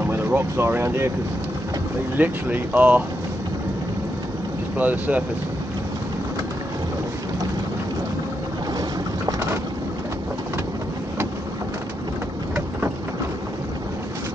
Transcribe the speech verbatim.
where the rocks are around here, because they literally are just below the surface.